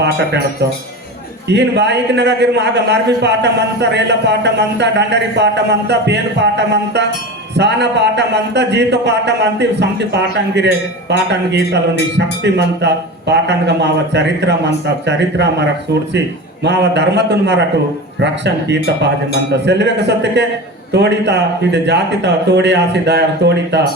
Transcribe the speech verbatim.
పాట పెడతాం ఈయన బాయికిన దగ్గర మాగ మర్మి పాఠమంతా రేల పాఠమంతా డండరి పాఠమంతా పేను పాఠమంతా సాన పాఠమంతా జీత పాఠమంతా సంతి పాఠంగిరే పాఠం గీతలోని శక్తిమంత పాఠంగా మావ చరిత్రమంత చరిత్ర మరకు సూడ్చి మావ ధర్ಮತುನ್ ಮರಟು ರಕ್ಷನ್ ಗೀತ ಪಾಜಮಂತ ಸೆಲ್ವೆಕ ಸತ್ತಕ್ಕೆ ತೋಡಿತ ಇದು ಜಾತಿತ ತೋಡಿ ಆಸಿದ ತೋಡಿತ